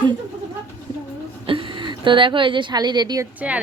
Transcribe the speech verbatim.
তো দেখো এই যে শালি রেডি হচ্ছে আর